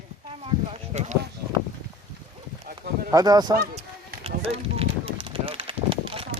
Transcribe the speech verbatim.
Hadi Hasan.